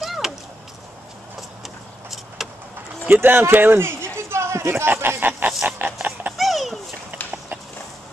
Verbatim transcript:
down. Get down, Kaylin. You can go ahead and go, baby.